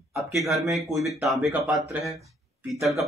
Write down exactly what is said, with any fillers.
आपके घर में कोई भी तांबे का पात्र है, पीतल का